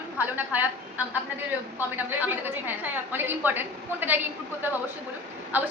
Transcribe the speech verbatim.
ভালো না খারাপ আপনাদের কমেন্ট আমাদের কাছে হ্যাঁ অনেক ইম্পর্টেন্ট, কোনটা জায়গায় ইমপ্রুভ করতে হবে অবশ্যই বলুন।